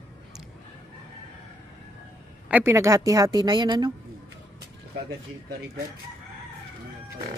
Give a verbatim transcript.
Ay, pinaghati-hati na yan, ano? Kagad si Karibet.